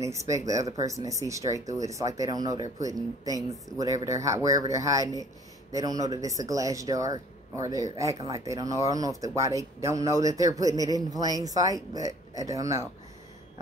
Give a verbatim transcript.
expect the other person to see straight through it. It's like they don't know they're putting things, whatever they're wherever they're hiding it. They don't know that it's a glass jar, or they're acting like they don't know. I don't know if the, why they don't know that they're putting it in plain sight, but I don't know.